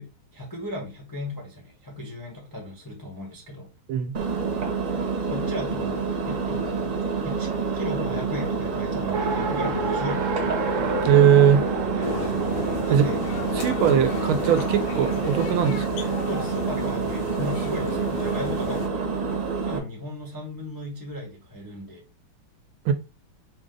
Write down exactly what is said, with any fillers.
ひゃくグラムひゃくえんとかですよね。ひゃくじゅうえんとか多分すると思うんですけど、うん、こっちだと、えっと、いちキロごひゃくえんとかで買えちゃうので、ひゃくグラムごじゅうえん。へえー。じゃあスーパーで買っちゃうと結構お得なんですか？スーパーで買うとすごいですよ。じゃがいもとか多分日本のさんぶんのいちぐらいで買えるんで。え